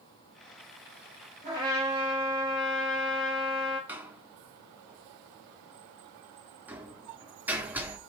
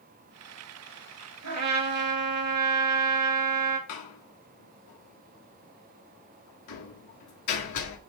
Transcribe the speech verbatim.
(no speech)